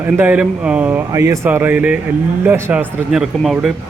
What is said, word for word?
എന്തായാലും I S R ഒയിലെ എല്ലാ ശാസ്ത്രജ്ഞർക്കും അവിടെ